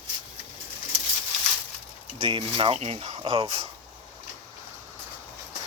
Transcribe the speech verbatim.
the mountain of